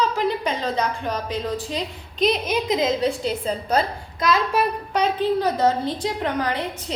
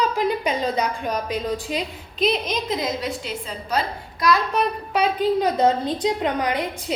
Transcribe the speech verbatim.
આપણને પહેલો દાખલો આપેલો છે કે એક રેલવે સ્ટેશન પર કાર પાર્કિંગનો દર નીચે પ્રમાણે છે।